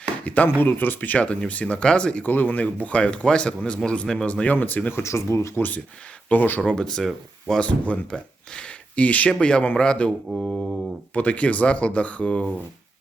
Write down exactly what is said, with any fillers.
І там будуть розпечатані всі накази, і коли вони бухають, квасять, вони зможуть з ними ознайомитися, і вони хоч щось будуть в курсі того, що робиться у вас в ГНП. І ще би я вам радив по таких закладах